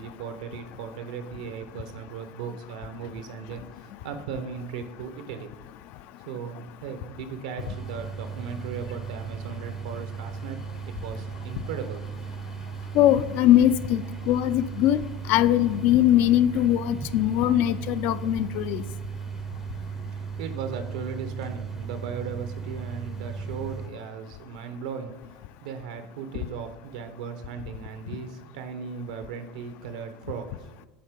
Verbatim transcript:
for the read photography, A I, personal growth books, uh, movies, and the upcoming trip to Italy. So, hey, did you catch the documentary about the Amazon rainforest last night? It was incredible. Oh, I missed it. Was it good? I will be meaning to watch more nature documentaries. It was absolutely stunning. The biodiversity and the show is mind blowing. They had footage of jaguars hunting and these tiny, vibrantly colored frogs.